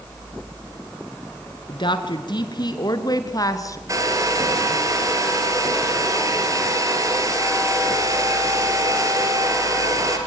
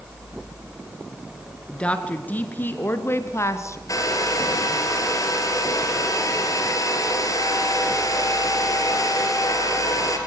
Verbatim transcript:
Doctor D P Ordway Plaster.